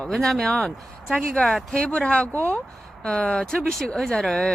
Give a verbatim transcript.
왜냐면 자기가 테이블하고 어, 접이식 의자를